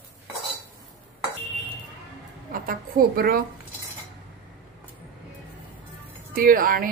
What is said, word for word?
आता खोबरं, तीळ आणि